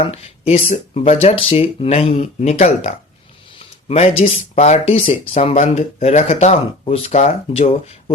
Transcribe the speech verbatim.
इस बजट से नहीं निकलता। मैं जिस पार्टी से संबंध रखता हूं उसका जो